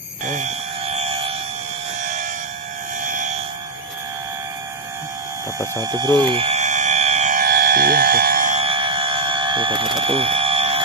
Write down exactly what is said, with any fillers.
Dapat satu bro. Iya, dapat satu.